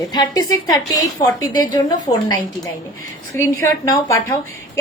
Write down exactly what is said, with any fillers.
Thirty six thirty eight forty দের জন্য four ninety নাইনে screenshot নাও, পাঠাও।